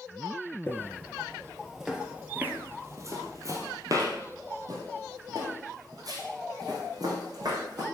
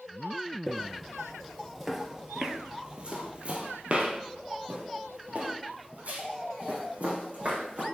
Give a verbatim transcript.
(no speech)